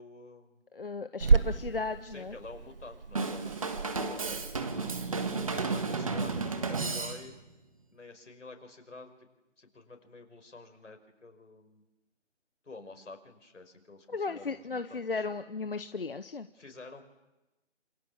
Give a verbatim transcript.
uh, as capacidades. Sim, não é? Que ele é um mutante, não é? Nem assim ele é considerado tipo, simplesmente uma evolução genética do, do Homo sapiens. É assim que eles Mas não lhe, fi- não lhe fizeram nenhuma experiência? Fizeram.